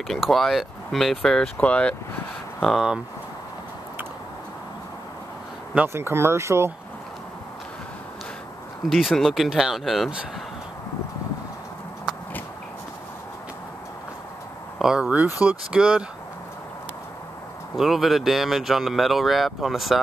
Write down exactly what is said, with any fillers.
And quiet. Mayfair's quiet. Um, nothing commercial. Decent looking townhomes. Our roof looks good. A little bit of damage on the metal wrap on the side.